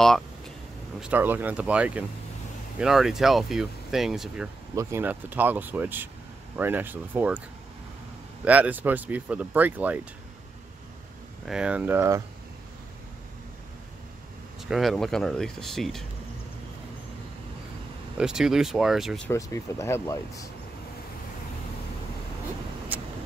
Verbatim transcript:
and start looking at the bike, and you can already tell a few things if you're looking at the toggle switch right next to the fork. That is supposed to be for the brake light. And uh, let's go ahead and look underneath the seat. Those two loose wires are supposed to be for the headlights.